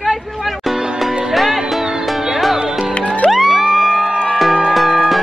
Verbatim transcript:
Guys, we want to